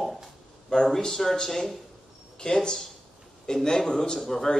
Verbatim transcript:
by researching kids in neighborhoods that were very